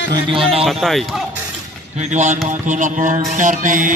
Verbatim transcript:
twenty-one out. Patay. twenty-one to number thirty.